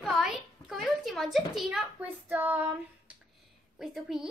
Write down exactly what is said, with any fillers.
Poi come ultimo oggettino questo, questo qui